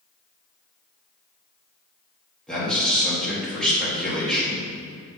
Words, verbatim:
That is a subject for speculation.